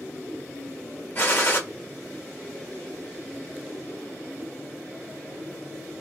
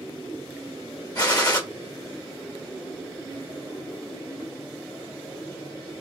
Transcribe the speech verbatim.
(no speech)